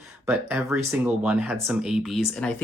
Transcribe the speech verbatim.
but every single one had some A Bs, and I think